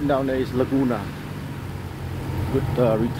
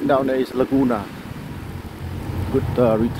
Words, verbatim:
Down there is Laguna. Good uh,